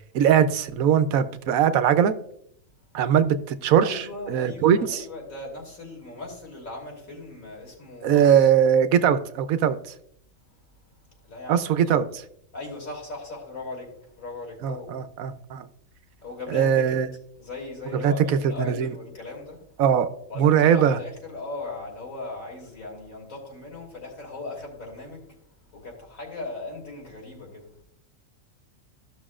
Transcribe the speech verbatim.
الادز اللي هو انت بتبقى قاعد على العجله، عمال بتتشارج ايوه ايوه بوينتس. ايوه، ده نفس الممثل اللي عمل فيلم آه، اسمه اس. جيت اوت او جيت اوت. لا يا عم اس وجيت مش. اوت. ايوه صح صح صح، برافو عليك برافو عليك، اه هو. اه اه اه. هو جاب لها تيكت، آه، زي زي وجاب لها تيكت ابن الايدل لذينه. والكلام ده. اه وبعدين طلع في مرعبه. الاخر اه اللي هو عايز يعني ينتقم منهم، في الاخر هو اخد برنامج، وكانت حاجة اندنج غريبة كده.